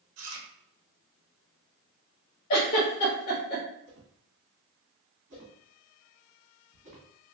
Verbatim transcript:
(no speech)